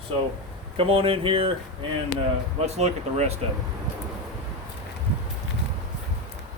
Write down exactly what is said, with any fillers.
So come on in here and uh, let's look at the rest of it.